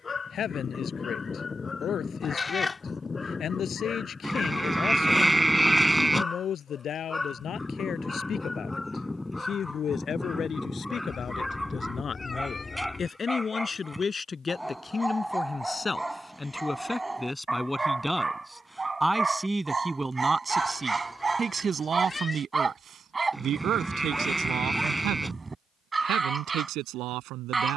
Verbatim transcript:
Heaven is great, earth is great, and the sage king is also great. He who knows the Tao does not care to speak about it. He who is ever ready to speak about it does not know it. If anyone should wish to get the kingdom for himself, and to effect this by what he does, I see that he will not succeed. He takes his law from the earth. The earth takes its law from heaven. Heaven takes its law from the Tao.